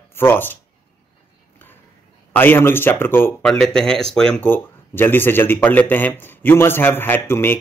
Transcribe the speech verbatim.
Frost. आइए हम लोग इस चैप्टर को पढ़ लेते हैं, इस पोयम को जल्दी से जल्दी पढ़ लेते हैं। You must have had to make